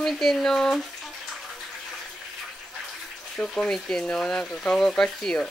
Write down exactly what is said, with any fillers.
見てんの？どこ見てんの？なんか顔がおかしいよ。